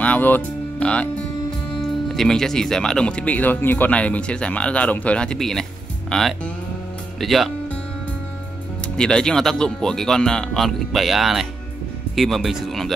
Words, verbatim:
ao thôi. Đấy. Thì mình sẽ chỉ giải mã được một thiết bị thôi, nhưng con này thì mình sẽ giải mã ra đồng thời hai thiết bị này. Đấy. Được chưa? Thì đấy chính là tác dụng của cái con Onix bảy A này khi mà mình sử dụng làm